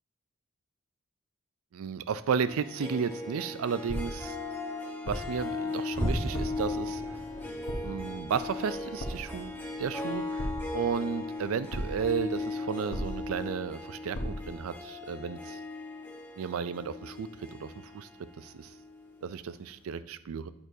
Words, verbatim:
Hm, auf Qualitätssiegel jetzt nicht, allerdings, was mir doch schon wichtig ist, dass es, hm, wasserfest ist, die Schuh der Schuh und eventuell, dass es vorne so 'ne kleine Verstärkung drin hat, äh, wenn's mir mal jemand auf 'n Schuh tritt oder auf 'n Fuß tritt, das ist dass ich das nicht direkt spüre.